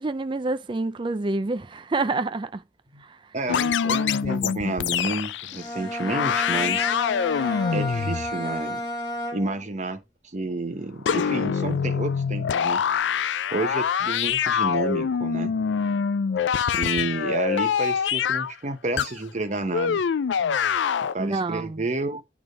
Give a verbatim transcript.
De animes assim, inclusive. É, eu não tenho acompanhado muito recentemente, mas é difícil, né? Imaginar que, enfim, são tem outros tempos, né? Hoje é tudo muito dinâmico, né? E ali parecia que não tinha pressa de entregar nada. O cara Não. escreveu,